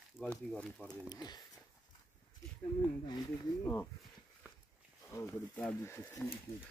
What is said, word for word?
गल्ती गर्नु पर्दैन कि सिस्टममै हुँदा हुँदै पनि अ अरू प्राविधिक सिस्टम